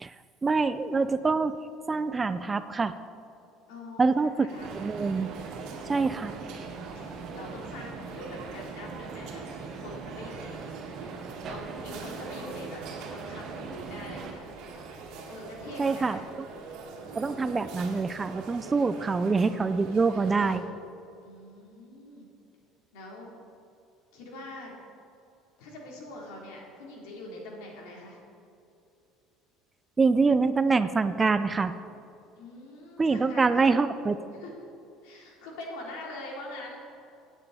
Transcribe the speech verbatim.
ไม่เราจะต้องสร้างฐานทัพค่ะอ๋อเราจะต้องฝึกฝีมือใช่ค่ะเราต้องสร้างไม่เหมือนกันนะถ้าเป็นคนไม่ได้เป็นบางทีเขาจะไม่ได้แบบคนทำไม่ได้เออจะเทียบใช่ค่ะเราต้องทำแบบนั้นเลยค่ะเราต้องสู้กับเขาอย่าให้เขายึดโลกเราได้อืมแล้วคิดว่าถ้าจะไปสู้กับเขาเนี่ยคุณหญิงจะอยู่ในตำแหน่งอะไรคะหญิงจะอยู่ในตำแหน่งสั่งการค่ะอืมผู้หญิงต้องสั่งการการไล่เขาออกไปคือเป็นหัวหน้าเลยว่างั้น